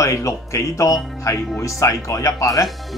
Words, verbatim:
係六幾多係會細過一百咧？